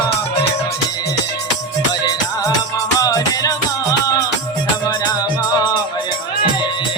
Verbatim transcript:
(no speech)